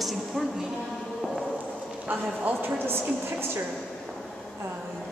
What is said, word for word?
Most importantly, I have altered the skin texture. Um,